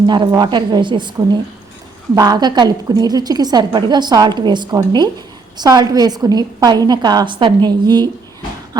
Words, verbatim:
నర వాటర్ వేసేసుకుని బాగా కలుపుకుని రుచికి సరిపడిగా సాల్ట్ వేసుకోండి. సాల్ట్ వేసుకుని పైన కాస్త నెయ్యి